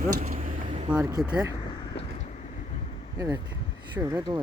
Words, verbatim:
markete. Evet, şöyle dolaşıyoruz.